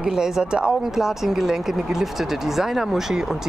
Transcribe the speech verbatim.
Gelaserte Augen, Platingelenke, eine geliftete Designermuschi und die